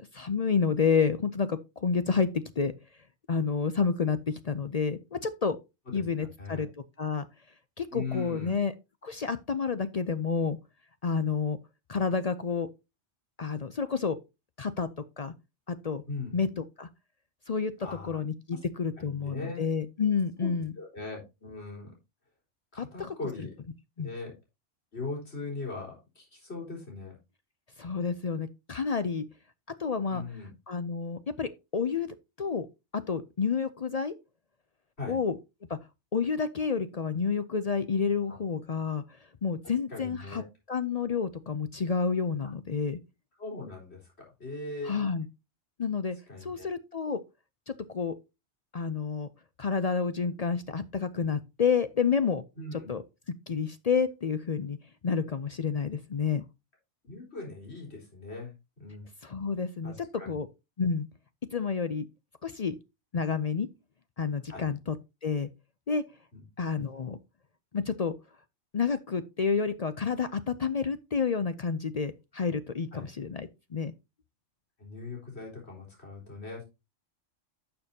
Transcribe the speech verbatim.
寒いので、ほんとなんか今月入ってきて、あの、寒くなってきたので、ま、ちょっと湯そうですよ船浸かるね。とか、結うー構こうん。ね、少しあったまるだけでも、あの、体がこう、あの、それこそ肩とか、あと目うん。とか、そういったとこああ、ろに効いてくる確かにと思うのね。で、うんうん。そうですよね。うん。あったかくする肩こり、とね、うん。ね、腰痛には効きそうですね。そうですよね。かなり、あとは、ま、うん。あの、やっぱりお湯と、あと入浴剤はい。を、やっぱお湯だけよりかは入浴剤入れるあ。方が、もう確かに全然発ね。汗の量とかも違うようなあ、ので。そうなんですか。ええ。はい。なので、確かにね。そうすると、ちょっとこう、あの、体を循環してあったかくなって、で、目もちょっうん。とすっきりしてっていう風になるかもしれないですね。湯船いいですね。うん。そうですね。ちょっと確かに。こう、うん、いつもより少し長めに、あの、時はい。間取って、で、うん。あの、ま、ちょっと長くっていうよりかは、体温めるっていうような感じで入るといいかはい。もしれないですね。入浴剤とかも使うとね。